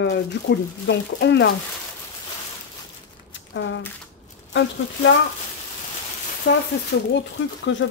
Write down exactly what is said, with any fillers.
euh, du colis. Donc on a euh, un truc là. Ça c'est ce gros truc que je